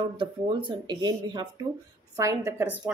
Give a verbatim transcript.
out the folds, and again we have to find the corresponding